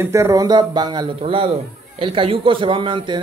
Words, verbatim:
siguiente ronda van al otro lado. El cayuco se va a mantener